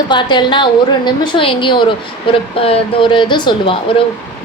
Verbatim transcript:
பார்த்தேன்னா ஒரு நிமிஷம் எங்கேயும் ஒரு ஒரு ஒரு இது சொல்லுவாள், ஒரு